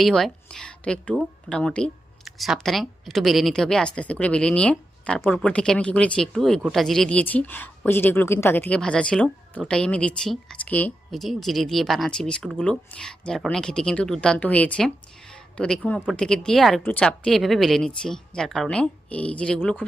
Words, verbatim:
এই হয়। তো একটু মোটামুটি সাবধানে একটু বেলে নিতে হবে, আস্তে আস্তে করে বেলে নিয়ে তারপর উপর থেকে আমি কি করেছি একটু ওই গোটা জিরে দিয়েছি। ওই জিরেগুলো কিন্তু আগে থেকে ভাজা ছিল, তো ওটাই আমি দিচ্ছি আজকে। ওই যে জিরে দিয়ে বানাচ্ছি বিস্কুটগুলো, যার কারণে খেতে কিন্তু দুর্দান্ত হয়েছে। তো দেখুন উপর থেকে দিয়ে আর একটু চাপ দিয়ে এভাবে বেলে নিচ্ছি, যার কারণে এই জিরেগুলো খুব